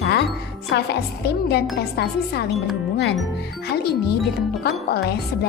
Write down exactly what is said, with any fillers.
kita, self-esteem dan prestasi saling berhubungan. Hal ini ditentukan oleh seberapa